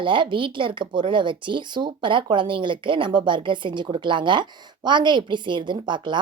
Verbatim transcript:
வீட்டில் இருக்க பொருளை வச்சு சூப்பராக குழந்தைங்களுக்கு நம்ம பர்கர் செஞ்சு கொடுக்கலாங்க. வாங்க எப்படி செய்யறதுன்னு பார்க்கலாம்.